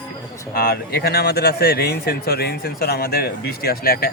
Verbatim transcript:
আর এখানে আমাদের আছে রেইন সেন্সর রেইন সেন্সর আমাদের বৃষ্টি আসলে একটা